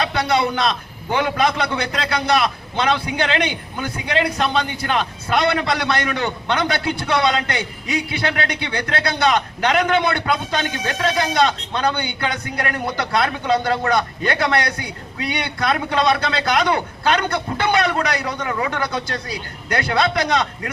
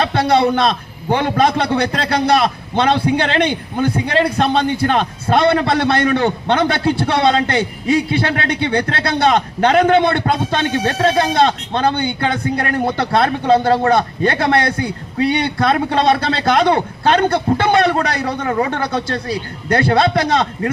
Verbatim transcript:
వ్యాప్తంగా ఉన్న గోలు బ్లాక్లకు వ్యతిరేకంగా మనం సింగరేణి మన సింగరేణికి సంబంధించిన శ్రావణపల్లి మైనును మనం దక్కించుకోవాలంటే ఈ కిషన్ రెడ్డికి వ్యతిరేకంగా నరేంద్ర మోడీ ప్రభుత్వానికి వ్యతిరేకంగా మనం ఇక్కడ సింగరేణి మొత్తం కార్మికులందరం కూడా ఏకమయ్యేసి ఈ కార్మికుల వర్గమే కాదు కార్మిక కుటుంబాలు కూడా ఈ రోజున రోడ్డులకు వచ్చేసి దేశవ్యాప్తంగా